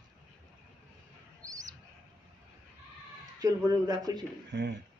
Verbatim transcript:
চুল বনে উদা কইছিল হুম